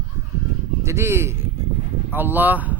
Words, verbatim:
Jadi Allah